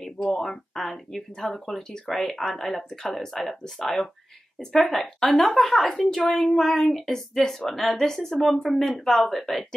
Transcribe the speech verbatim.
warm, and you can tell the quality is great, and I love the colours, I love the style. It's perfect. Another hat I've been enjoying wearing is this one. Now this is the one from Mint Velvet, but it